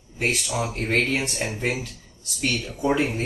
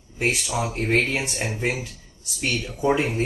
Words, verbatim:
based on irradiance and wind speed accordingly.